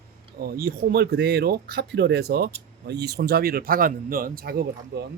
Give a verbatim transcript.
어, 이 홈을 그대로 카피를 해서 어, 이 손잡이를 박아 넣는 작업을 한번